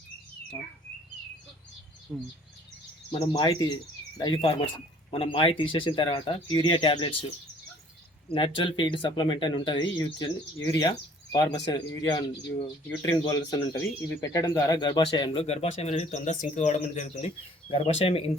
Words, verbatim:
మనం మాయి తీ డైరీ ఫార్మర్స్ మనం మాయి తీసేసిన తర్వాత urea tablets natural feed supplement అని ఉంటుంది. యూరియా ఫార్మస్ యూరియా యూట్రిన్ బోల్స్ అని ఉంటుంది. ఇవి పెట్టడం ద్వారా గర్భాశయంలో గర్భాశయం అనేది తొందరగా సింక్ అవ్వడం జరుగుతుంది. గర్భాశయం